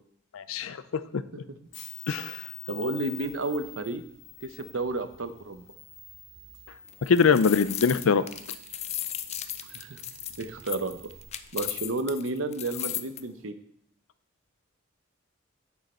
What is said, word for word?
ماشي. طب قول لي مين اول فريق كسب دوري ابطال اوروبا؟ اكيد ريال مدريد، اديني اختيارات. دي اختيارات بقى. برشلونة، ميلان، ريال مدريد، بنفيكا.